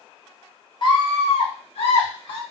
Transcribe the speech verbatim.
(no speech)